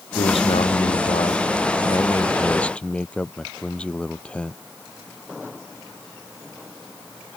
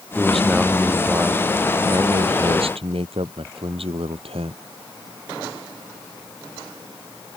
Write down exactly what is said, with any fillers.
It was now nearby, my only place to make up my flimsy little tent.